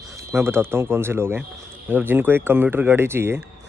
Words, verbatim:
मैं बताता हूँ कौन से लोग हैं। मतलब जिनको एक कम्यूटर गाड़ी चाहिए